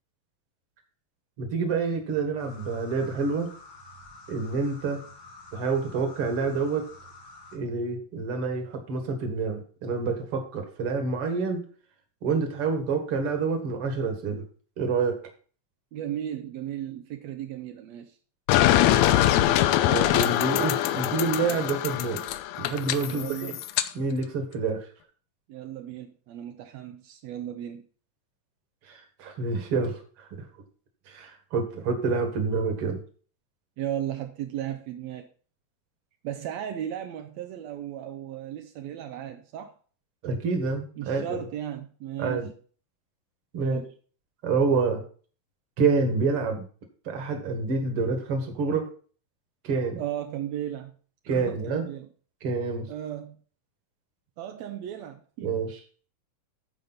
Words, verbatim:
ما تيجي بقى ايه كده نلعب لعبة حلوة، ان انت تحاول تتوقع اللاعب دوت اللي اللي انا ايه حاطه مثلا في دماغي. يعني انا باجي افكر في لاعب معين، وانت تحاول تتوقع اللاعب دوت من عشر اسئلة. ايه رأيك؟ جميل جميل، الفكرة دي جميلة، ماشي. نجيب اللاعب ده في دماغي لحد دلوقتي، نشوف بقى ايه يلا مين اللي يكسب في الاخر. يلا بينا، أنا متحمس، يلا بينا. ماشي يلا. حط حط لاعب في دماغك يلا. يلا حطيت لاعب في دماغي، بس عادي لاعب معتزل أو أو لسه بيلعب عادي، صح؟ اكيد ها؟ مش عادي شرط يعني، عادي. ماشي. ماشي. هل هو كان بيلعب في احد اندية الدوريات الخمسة الكبرى؟ كان اه كان بيلعب كان اه كان ها بيلعب كان اه اه كان بيلعب. ماشي.